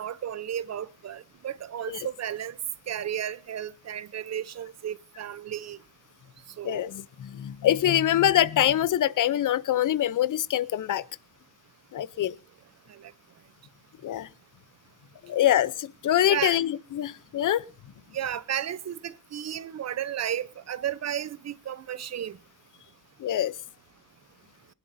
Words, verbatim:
not only about work but also Yes. balance career, health, and relationship, family. So Yes. If you remember that time also, that time will not come, only memories can come back, I feel. I like point. Yeah. Yeah, so Ba- storytelling is, yeah. yeah, balance is the key in modern life. Otherwise, become machine. Yes.